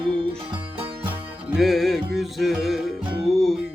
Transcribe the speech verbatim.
Ne güzel